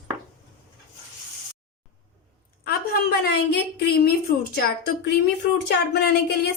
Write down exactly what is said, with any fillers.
अब हम बनाएंगे क्रीमी फ्रूट चाट। तो क्रीमी फ्रूट चाट बनाने के लिए